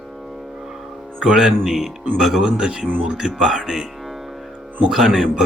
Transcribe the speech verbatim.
डोळ्यांनी भगवंताची मूर्ती पाहणे, मुखाने